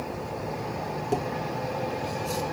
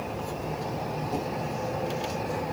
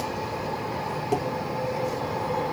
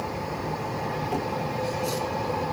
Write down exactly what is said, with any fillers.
(no speech)